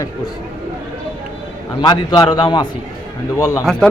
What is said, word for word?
আর মাদি তো আরো দাম আছে, আমি তো বললাম।